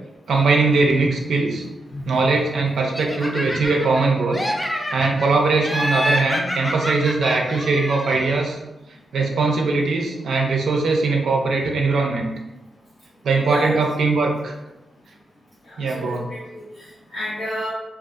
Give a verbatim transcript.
combining their unique skills, knowledge, and perspective to achieve a common goal. And collaboration, on the other hand, emphasizes the active sharing of ideas, responsibilities, and resources in a cooperative environment. The importance of teamwork. Yeah, go on. And uh,